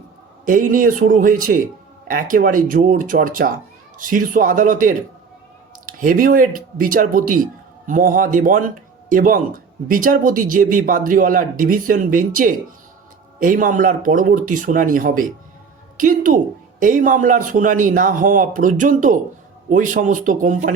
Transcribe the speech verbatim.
এই নিয়ে শুরু হয়েছে একেবারে জোর চর্চা। শীর্ষ আদালতের হেভিওয়েট বিচারপতি মহাদেবন এবং বিচারপতি জে বি বাদ্রিওয়ালার ডিভিশন বেঞ্চে এই মামলার পরবর্তী শুনানি হবে। কিন্তু এই মামলার শুনানি না হওয়া পর্যন্ত ওই সমস্ত কোম্পানি